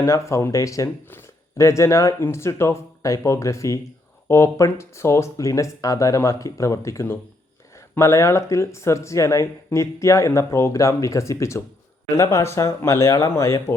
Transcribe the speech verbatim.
Foundation, Rachana institute of typography open source Linux ആധാരമാക്കി പ്രവർത്തിക്കുന്നു. മലയാളത്തിൽ സെർച്ച് ചെയ്യാനായി നിത്യ എന്ന പ്രോഗ്രാം വികസിപ്പിച്ചു. ഭരണഭാഷ മലയാളമായപ്പോൾ